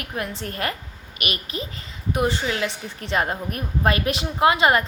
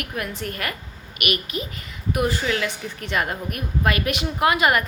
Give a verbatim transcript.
frequency है ए की, तो श्रिलनेस किसकी ज़्यादा होगी, वाइब्रेशन कौन ज़्यादा